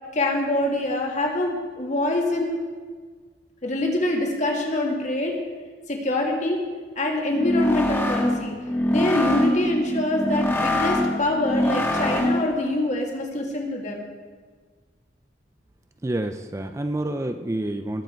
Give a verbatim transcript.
Cambodia have a voice in regional discussion on trade, security, and environmental policy. Their unity ensures that biggest power like China or the U S must listen to them. Yes, uh, and moreover, we want